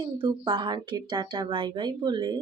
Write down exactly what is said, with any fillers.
কিন্তু পাহাড়কে tata bye bye বলে